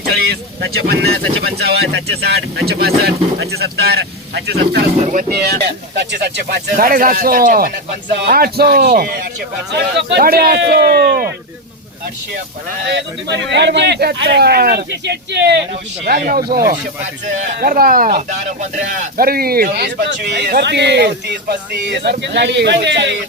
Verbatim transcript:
चाळीस सातशे पन्नास सातशे पंचावन्न सातशे साठ सातशे पासष्ट सातशे सत्तर सातशे सत्तर सर्वज्ञ सातशे सातशे पाच साडे सातशो आठशो आठशे पाच साडे आठशो आठशे पंधरा पंधरा पंचवीस पस्तीस पस्तीस चाळीस